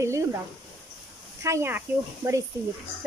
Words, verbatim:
ลืมดอกค่ายากอยู่บริสี